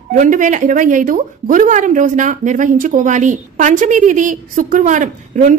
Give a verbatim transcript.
రెండు వేల ఇరవై ఐదు గురువారం రోజున నిర్వహించుకోవాలి. పంచమి తేదీ శుక్రవారం.